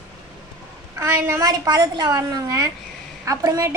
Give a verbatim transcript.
இந்த மாதிரி பதத்தில் வரணுங்க. அப்புறமேட்டு